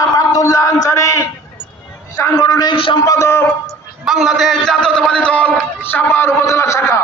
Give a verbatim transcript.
আব্দুল্লাহ আনসারী, সাংগঠনিক সম্পাদক, বাংলাদেশ জাতীয়তাবাদী দল সাভার উপজেলা শাখা।